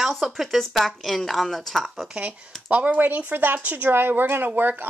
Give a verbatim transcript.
I also put this back in on the top, okay? While we're waiting for that to dry, we're going to work